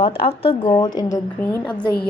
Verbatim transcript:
sought after gold in the green of the